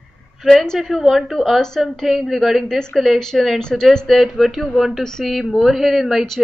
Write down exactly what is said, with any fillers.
Friends, if you want to ask something regarding this collection and suggest that what you want to see more here in my channel,